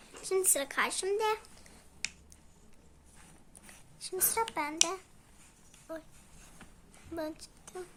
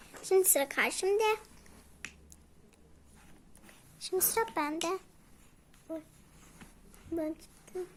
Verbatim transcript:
Şimdi sıra karşımda. Şimdi sıra bende. Oy. Ben çıktım.